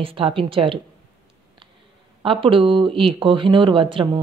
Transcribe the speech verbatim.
స్థాపించారు. అప్పుడు ఈ కోహినూర్ వజ్రము